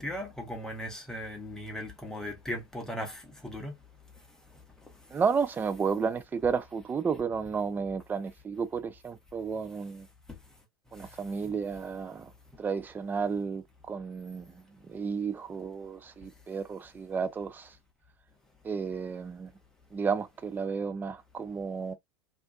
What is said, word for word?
perspectiva o como en ese nivel como de tiempo tan a futuro? No, no, se me puede planificar a futuro, pero no me planifico, por ejemplo, con un, una familia tradicional con hijos y perros y gatos. Eh, digamos que la veo más como